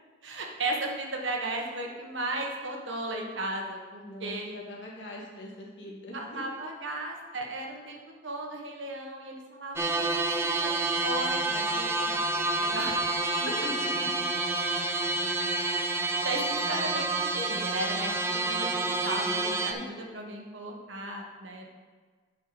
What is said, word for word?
Essa fita VHS foi o que mais rodou lá em casa, Nossa, porque já estava gasta essa fita. já estava gasta, era o tempo todo Rei Leão e eles falavam assim: "Você não pode assistir Daí sinceramente, né, me pediam pra alguém colocar, né.